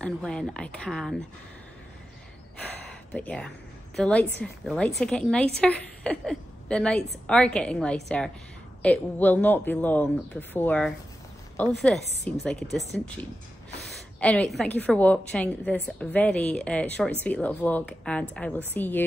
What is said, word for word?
and when I can. But yeah, the lights, the lights are getting lighter. The nights are getting lighter. It will not be long before all of this seems like a distant dream. Anyway, thank you for watching this very uh, short and sweet little vlog, and I will see you